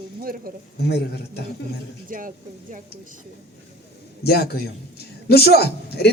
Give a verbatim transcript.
Миргород. Миргород, так. Миргород. Дякую, дякую ще. Дякую. Ну що,